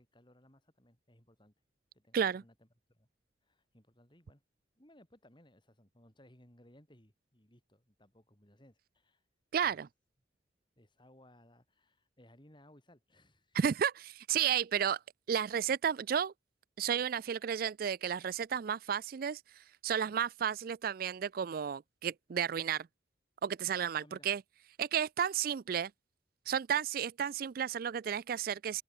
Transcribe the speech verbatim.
el calor a la masa también es importante. Que tenga claro. una temperatura importante. Y bueno, bueno después también esas son, son tres ingredientes y, y listo. Tampoco es mucha ciencia. Claro. Es, es agua, es harina, agua y sal. Sí, hey, pero las recetas, yo soy una fiel creyente de que las recetas más fáciles son las más fáciles también de como que de arruinar o que te salgan mal, porque es que es tan simple, son tan es tan simple hacer lo que tenés que hacer que